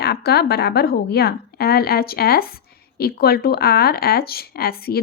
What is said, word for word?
आपका बराबर हो गया L H S equal to R H S. ये